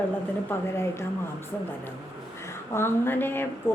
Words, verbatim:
വെള്ളത്തിന് പകരമായിട്ട് ആ മാംസം തരാമെന്ന് പറഞ്ഞു. അങ്ങനെ